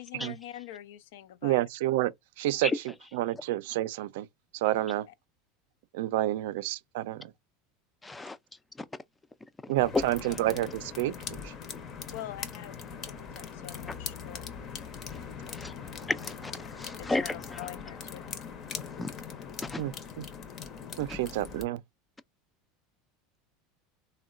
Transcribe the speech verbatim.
Raising your hand, or are you saying goodbye? Yeah, she wanted. She said she wanted to say something, so I don't know. Inviting her to, I don't know. You have time to invite her to speak? Well, I have, so I'm not sure. Hmm. She's up, yeah.